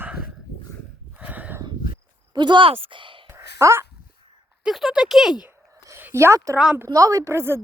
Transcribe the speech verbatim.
Будь ласка. А? Ти хто такий? Я Трамп, новий президент.